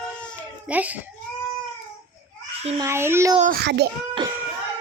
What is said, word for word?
guys, si Milo Hade.